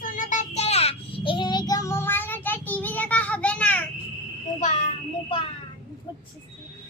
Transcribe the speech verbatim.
শোনো বাচ্চারা, এখানে কেউ মোবাইল ঘাটা টিভি দেখা হবে না। Mobile mobile